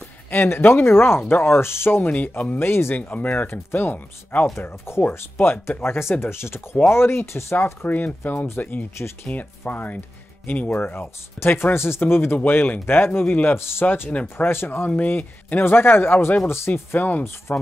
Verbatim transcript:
And don't get me wrong, there are so many amazing American films out there, of course. But th like I said, there's just a quality to South Korean films that you just can't find anywhere else. Take, for instance, the movie The Wailing. That movie left such an impression on me. And it was like I, I was able to see films from